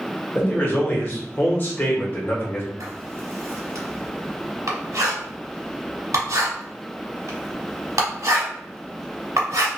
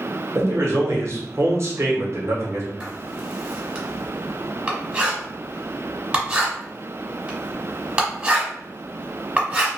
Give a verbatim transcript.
Then there is only his own statement that nothing has...